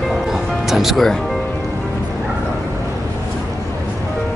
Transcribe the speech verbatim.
Times Square.